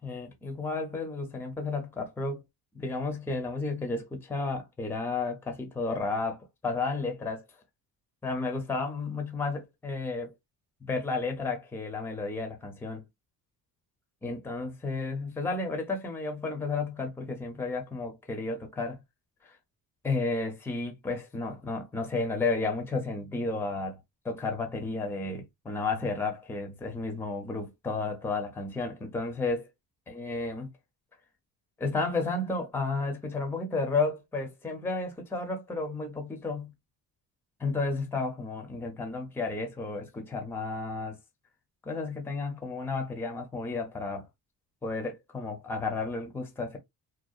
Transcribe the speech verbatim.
Eh, igual, pues me gustaría empezar a tocar, pero digamos que la música que yo escuchaba era casi todo rap, basada en letras. O sea, me gustaba mucho más eh, ver la letra que la melodía de la canción. Y entonces, pues dale, ahorita que me dio por empezar a tocar porque siempre había como querido tocar. Eh, sí, pues no, no, no sé, no le veía mucho sentido a tocar batería de una base de rap que es el mismo groove toda, toda la canción. Entonces, em, estaba empezando a escuchar un poquito de rock, pues siempre había escuchado rock, pero muy poquito. Entonces estaba como intentando ampliar eso, escuchar más cosas que tengan como una batería más movida para poder como agarrarle el gusto a ese-